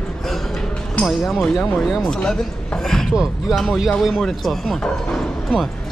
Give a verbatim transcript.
Come on, you got more, you got more, you got more. eleven. twelve. You got more, you got way more than twelve. Come on. Come on.